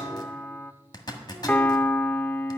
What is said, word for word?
(no speech)